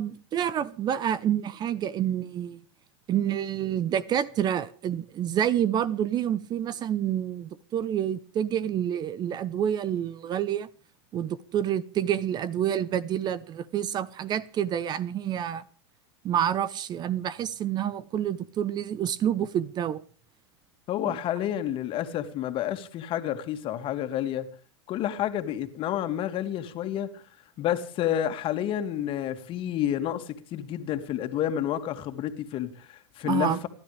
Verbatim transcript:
تعرف بقى ان حاجة ان ان الدكاترة زي برضو ليهم في مثلا دكتور يتجه ل- للأدوية الغالية، والدكتور يتجه للأدوية البديلة الرخيصة وحاجات كده. يعني هي معرفش، انا بحس ان هو كل دكتور ليه اسلوبه في الدواء. هو حاليا للأسف ما بقاش في حاجة رخيصة أو حاجة غالية، كل حاجة بقت نوعا ما غالية شوية. بس آه، حاليا آه، في نقص كتير جدا في الأدوية من واقع خبرتي في ال- في اللفة اه